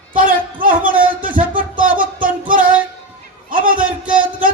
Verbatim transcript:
তারেক রহমানের দেশে প্রত্যাবর্তন করে আমাদেরকে